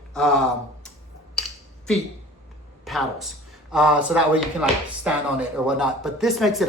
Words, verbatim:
uh, feet paddles. Uh, so that way you can like stand on it or whatnot. But this makes it